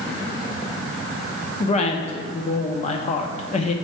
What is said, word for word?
Grant, warm my heart.